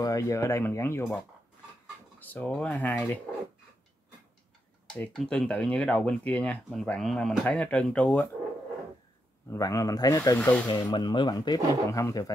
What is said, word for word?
Giờ ở đây mình gắn vô bọc số hai đi. Thì cũng tương tự như cái đầu bên kia nha, mình vặn mà mình thấy nó trơn tru á, mình vặn mà mình thấy nó trơn tru thì mình mới vặn tiếp, còn không thì phải